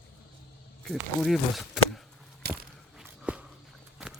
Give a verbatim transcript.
꼬리 버섯들.